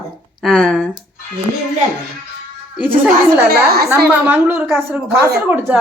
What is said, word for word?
ಈಚೆ ಸೈಡ್ ಇಲ್ಲಲ್ಲ ನಮ್ಮ ಮಂಗಳೂರು ಕಾಸರಗೋಡು ಕಾಸರಗೋಡು